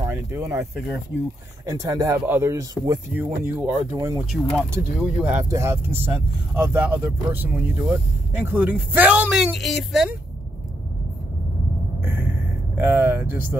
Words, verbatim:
trying to do. And I figure if you intend to have others with you when you are doing what you want to do, you have to have consent of that other person when you do it, including filming, Ethan. Uh, just uh,